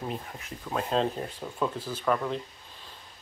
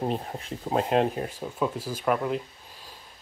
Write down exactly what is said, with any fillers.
Let me actually put my hand here so it focuses properly.